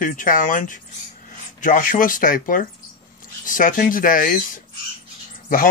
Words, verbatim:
to challenge Joshua Stapler, Sutton's Days,